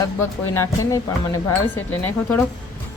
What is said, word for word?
લગભગ કોઈ નાખે નહીં, પણ મને ભાવે છે એટલે નાખો થોડોક.